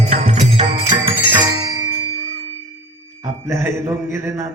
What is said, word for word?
आपले आई लोक गेले ना